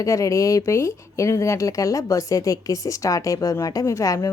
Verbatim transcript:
Ready అయిపోయి ఎనిమిది గంటలకల్లా బస్సు అయితే ఎక్కేసి స్టార్ట్ అయిపోయి అనమాట. మీ ఫ్యామిలీ